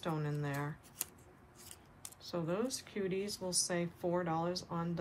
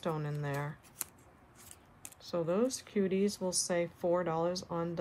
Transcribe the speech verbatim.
stone in there. So those cuties will say four dollars on